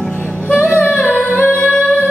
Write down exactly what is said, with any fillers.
(no speech)